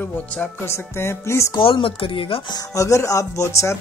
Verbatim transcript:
WhatsApp कर सकते हैं। प्लीज़ कॉल मत करिएगा। अगर आप व्हाट्सएप